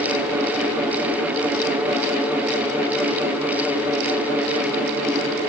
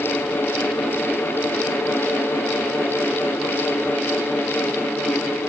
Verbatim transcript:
(no speech)